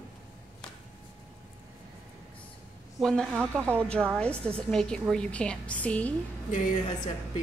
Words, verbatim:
When the alcohol dries, does it make it where you can't see? Yeah, it has to be